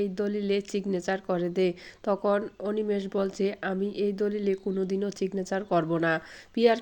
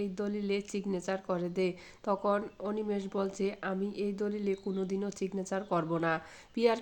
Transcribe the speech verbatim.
এই দলিলে সিগনেচার করে দে। তখন অনিমেষ বলছে আমি এই দলিলে কোনোদিনও সিগনেচার করব না। পিয়ার